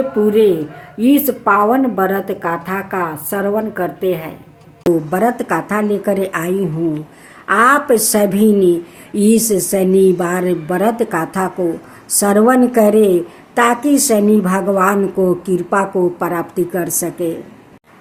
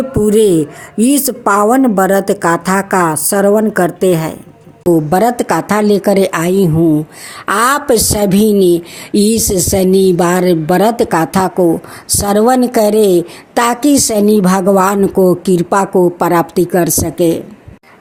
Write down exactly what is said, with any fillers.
पूरे इस पावन व्रत गाथा का श्रवण करते हैं। तो व्रत गाथा लेकर आई हूँ। आप सभी ने इस शनिवार व्रत गाथा को श्रवण करें ताकि शनि भगवान को कृपा को प्राप्ति कर सके।